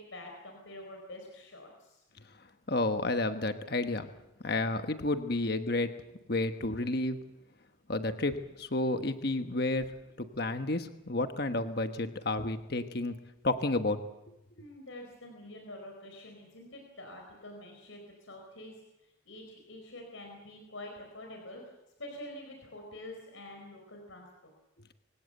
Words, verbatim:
back compare our best shots. Oh, I love that idea. Uh, it would be a great way to relive uh, the trip. So, if we were to plan this, what kind of budget are we taking talking about? Hmm, that's the million dollar question, isn't it? The article mentioned that Southeast Asi- Asia can be quite affordable, especially with hotels and local transport.